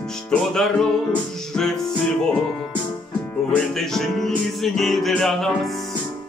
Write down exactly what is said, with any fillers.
Что дороже всего в этой жизни для нас?